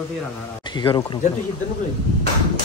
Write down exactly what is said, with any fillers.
ठीक है रुक रुक।